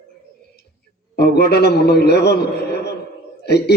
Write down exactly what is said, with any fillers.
ঘটনা মনে হইল। এখন